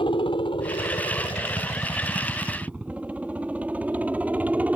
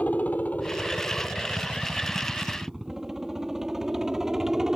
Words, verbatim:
(no speech)